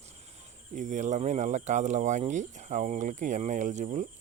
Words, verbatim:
இது எல்லாமே நல்ல காதில் வாங்கி அவங்களுக்கு என்ன எலிஜிபிள்